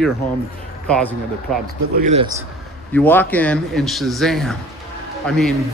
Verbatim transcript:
your home causing other problems. But look at this. You walk in and Shazam. I mean,